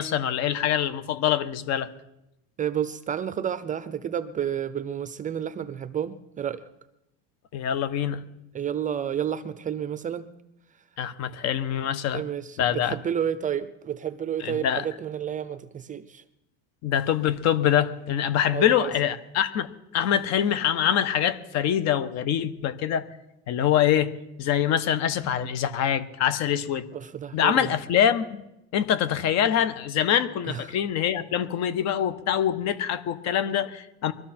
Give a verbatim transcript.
مثلا، ولا ايه الحاجة المفضلة بالنسبة لك؟ إيه، بص تعال ناخدها واحدة واحدة كده ب- بالممثلين اللي احنا بنحبهم، ايه رأيك؟ يلا بينا. يلا يلا، احمد حلمي مثلا. احمد حلمي إيه مثلا، ماشي، ده بتحب ده له ايه طيب؟ بتحب له ايه طيب؟ حاجات ده من اللي هي ما تتنسيش. ده توب التوب ده. أنا بحب قول له. مثلا. احمد احمد حلمي عم- عمل حاجات فريده وغريبه كده، اللي هو ايه، زي مثلا اسف على الازعاج، عسل اسود. اوف ده ده عمل حلو. افلام انت تتخيلها زمان كنا فاكرين ان هي افلام كوميدي بقى وبتاع وبنضحك والكلام ده.